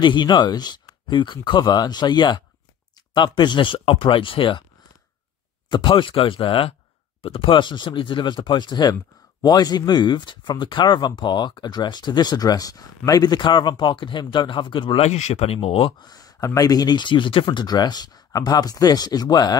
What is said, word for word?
he knows who can cover and say, yeah, that business operates here. The post goes there, but the person simply delivers the post to him. Why has he moved from the caravan park address to this address? Maybe the caravan park and him don't have a good relationship anymore, and maybe he needs to use a different address, and perhaps this is where